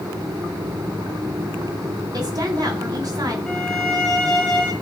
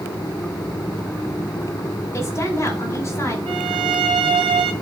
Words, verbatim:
They stand out on each side.